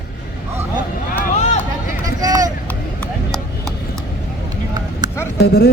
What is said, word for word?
ಇದ್ದಾರೆ